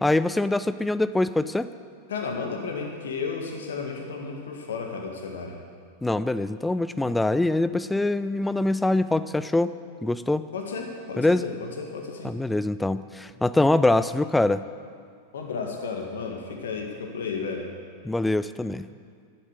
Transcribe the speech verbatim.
Aí você me dá a sua opinião depois, pode ser? Cara, manda pra mim, porque eu, sinceramente, eu tô muito por fora, cara, do cenário. Não, beleza. Então eu vou te mandar aí, aí depois você me manda uma mensagem, fala o que você achou, gostou, Pode ser, pode ser, beleza? pode ser, pode ser Ah, sim. beleza, então. Natão, um abraço, viu, cara? Um abraço, cara. Mano, fica aí, fica por aí, velho. Valeu, você também.